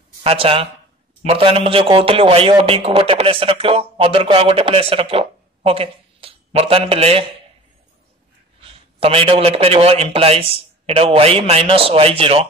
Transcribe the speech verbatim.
अच्छा बर्तमान मुझे कहूली वाई और बी को गोटे प्लेस रख अदर को आ गोटे प्लेस रख ओके बर्तमान बेले तुम यहाँ लिखिपर इम्प्लाइज यहाँ वाई माइनस वाई जीरो